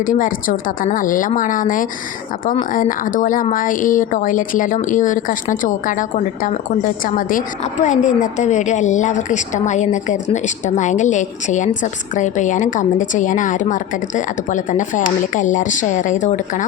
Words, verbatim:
വരച്ചു കൊടുത്താൽ തന്നെ നല്ല മണമാണ്. അപ്പം അതുപോലെ നമ്മൾ ഈ ടോയ്ലറ്റിലും ഈ ഒരു കഷ്ണം ചോക്കാട കൊണ്ടിട്ടാൽ കൊണ്ടുവച്ചാൽ മതി. അപ്പോൾ എൻ്റെ ഇന്നത്തെ വീഡിയോ എല്ലാവർക്കും ഇഷ്ടമായി എന്ന് കരുതുന്നു. ഇഷ്ടമായെങ്കിൽ ലൈക്ക് ചെയ്യാനും സബ്സ്ക്രൈബ് ചെയ്യാനും കമൻറ്റ് ചെയ്യാനും ആരും മറക്കരുത്. അതുപോലെ തന്നെ ഫാമിലിക്ക് എല്ലാവരും ഷെയർ ചെയ്ത് കൊടുക്കണം.